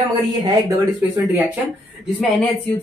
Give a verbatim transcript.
मगर ये है एक डबल डिस्प्लेसमेंट रिएक्शन जिसमें N A H C you